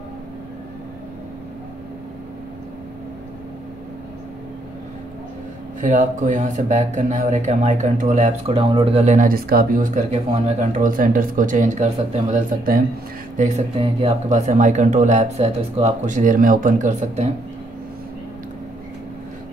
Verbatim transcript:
फिर आपको यहाँ से बैक करना है और एक एम आई कंट्रोल ऐप्स को डाउनलोड कर लेना है, जिसका आप यूज़ करके फ़ोन में कंट्रोल सेंटर्स को चेंज कर सकते हैं, बदल सकते हैं। देख सकते हैं कि आपके पास एम आई कंट्रोल ऐप्स है, तो इसको आप कुछ देर में ओपन कर सकते हैं।